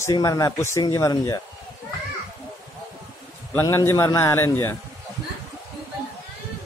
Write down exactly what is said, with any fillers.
Pusing marna, pusing ji marna ja. Lengan ji marna aren ja.